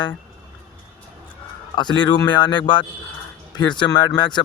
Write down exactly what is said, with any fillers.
असली रूम में आने के बाद फिर से मैड मैक्स